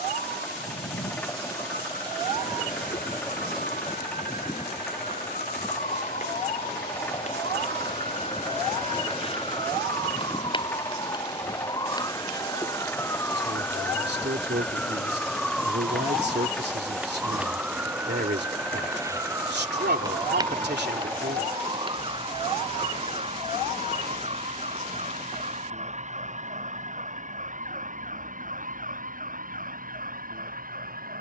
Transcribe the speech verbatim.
Still talking to us as a wide surfaces of snow. There is struggle, competition before.